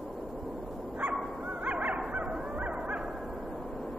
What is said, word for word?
(no speech)